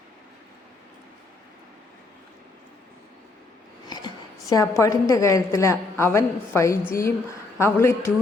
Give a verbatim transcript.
ശാപ്പാടിൻ്റെ കാര്യത്തിൽ അവൻ ഫൈവ് ജിയും അവൾ ടു